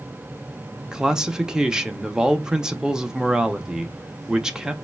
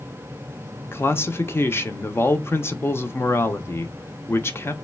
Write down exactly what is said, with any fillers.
classification of all principles of morality which kept